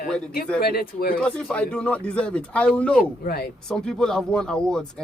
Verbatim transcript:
where they give deserve credit it. Where because if I do not deserve it, I will know. Right. Some people have won awards.